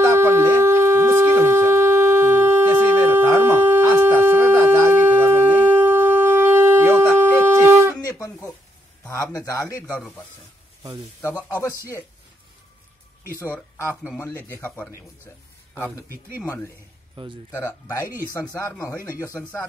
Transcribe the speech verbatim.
व्यवस्थापनले मुस्किल हुन्छ। त्यसै भएर धर्म, आस्था, श्रद्धा जागृत गर्नु नै एउटा एकचित शून्यपनको भावना जागृत गर्नुपर्छ। तब अवश्य ईश्वर आफ्नो मनले देखा पर्ने हुन्छ, आफ्नो भित्री मनले। तर बाहिरी संसारमा होइन, यो संसार